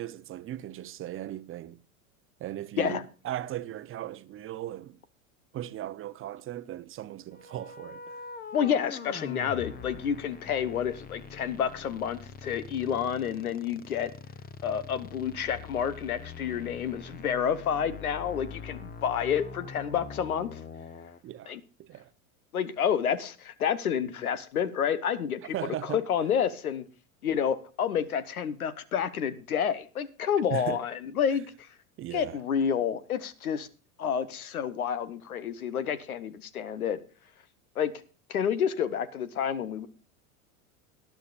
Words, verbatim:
is, it's like you can just say anything, and if you yeah. act like your account is real and pushing out real content, then someone's gonna fall for it. Well, yeah, especially now that like you can pay what is it, like ten bucks a month to Elon, and then you get uh, a blue check mark next to your name as verified now. Like you can buy it for ten bucks a month. Yeah. Like, yeah. like oh, that's that's an investment, right? I can get people to click on this, and you know, I'll make that ten bucks back in a day. Like, come on, like yeah. get real. It's just oh, it's so wild and crazy. Like I can't even stand it. Like. Can we just go back to the time when we